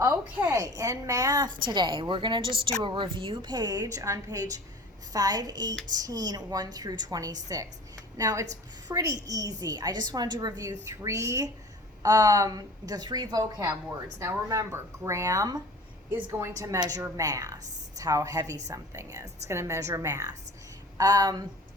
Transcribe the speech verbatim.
Okay, in math today, we're going to just do a review page on page five eighteen, one through twenty-six. Now, it's pretty easy. I just wanted to review three, um, the three vocab words. Now, remember, gram is going to measure mass. It's how heavy something is. It's going to measure mass. Um,